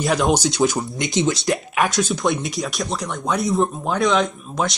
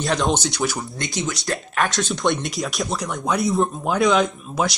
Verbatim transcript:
You had the whole situation with Nikki, which the actress who played Nikki, I kept looking like, why do you, why do I, why she